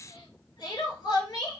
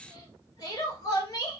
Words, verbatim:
They don't love me.